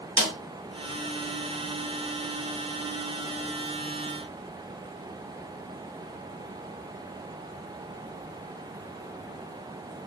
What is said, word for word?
(no speech)